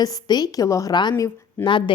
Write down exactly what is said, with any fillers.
шість кілограмів на день.